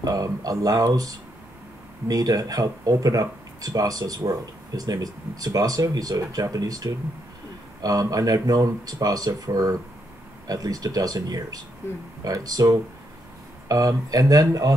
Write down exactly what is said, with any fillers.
um, allows me to help open up Tsubasa's world. His name is Tsubasa. He's a Japanese student. Um, and I've known Tsubasa for at least a dozen years. Mm. Right? So, um, and then on